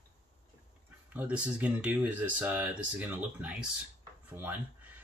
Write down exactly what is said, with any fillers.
What this is going to do is this, uh, this is going to look nice, for one.